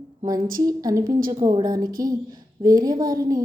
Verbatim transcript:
మంచి అనిపించుకోవడానికి వేరే వారిని